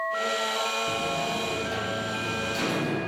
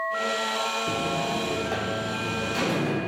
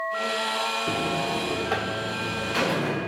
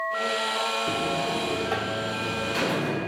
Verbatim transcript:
(no speech)